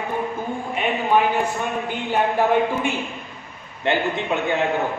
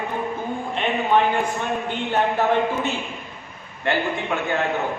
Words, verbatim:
To N minus one D lambda by two D. बैल बुद्धि पढ़ के आया करो।